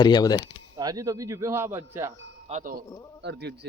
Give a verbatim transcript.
બધા હજી તો બીજું બે આ બચ્ચા આ તો અડધી છે